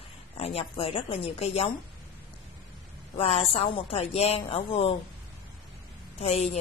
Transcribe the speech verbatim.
à, nhập về rất là nhiều cây giống. Và sau một thời gian ở vườn thì những